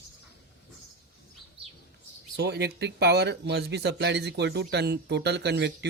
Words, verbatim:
So electric power must be supplied is equal to ton, total convective